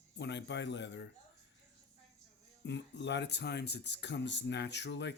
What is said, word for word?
when I buy leather, a lot of times it comes natural like